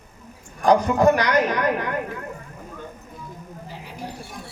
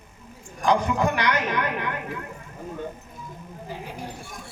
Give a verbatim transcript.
ଆଉ ସୁଖ ନାହିଁ।